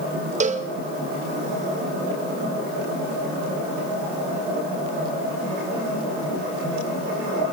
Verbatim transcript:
(no speech)